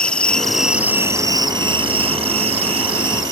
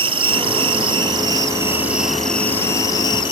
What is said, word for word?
(no speech)